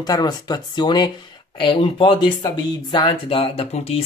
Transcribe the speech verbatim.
una situazione eh, un po' destabilizzante da, da punti di